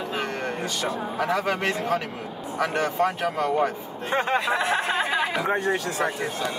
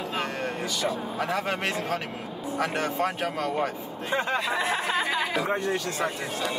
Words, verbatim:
And have an amazing honeymoon. And uh, find Gemma a wife. Congratulations, Saki.